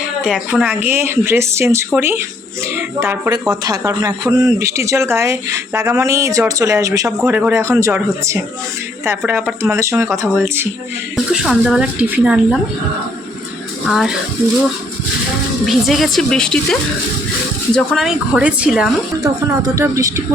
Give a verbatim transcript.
তো এখন আগে ড্রেস চেঞ্জ করি, তারপরে কথা, কারণ এখন বৃষ্টির জল গায়ে লাগা মানেই জ্বর চলে আসবে, সব ঘরে ঘরে এখন জ্বর হচ্ছে। তারপরে আবার তোমাদের সঙ্গে কথা বলছি। একটু সন্ধ্যাবেলার টিফিন আনলাম, আর পুরো ভিজে গেছি বৃষ্টিতে। যখন আমি ঘরে ছিলাম তখন অতটা বৃষ্টি